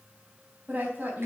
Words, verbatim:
But I thought you